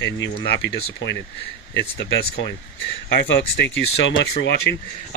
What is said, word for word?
and you will not be disappointed. It's the best coin. Alright folks, thank you so much for watching.